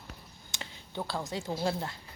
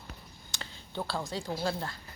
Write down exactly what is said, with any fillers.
ยกเข่าใส่ถุงกันจ้ะ